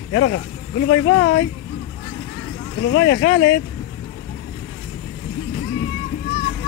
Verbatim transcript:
يلا قول باي باي. قول باي يا خالد.